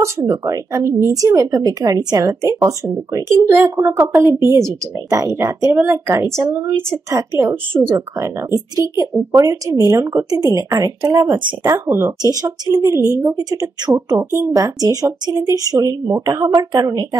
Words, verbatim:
পছন্দ করে। আমি নিজেও এভাবে গাড়ি চালাতে পছন্দ করি, কিন্তু এখনো কপালে বিয়ে জুটে নাই, তাই রাতের বেলা গাড়ি চালানোর ইচ্ছে থাকলেও সুযোগ হয় না। স্ত্রীকে উপরে উঠে মিলন করতে দিলে আরেকটা লাভ আছে, তা হলো যেসব ছেলেদের লিঙ্গ কিছুটা ছোট কিংবা যেসব ছেলেদের শরীর মোটা হবার কারণে